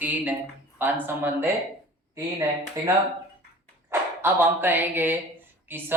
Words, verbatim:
तीन है, पाँच संबंध है तीन है, ठीक ना। अब हम कहेंगे कि